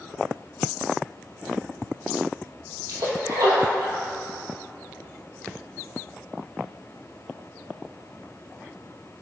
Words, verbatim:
(no speech)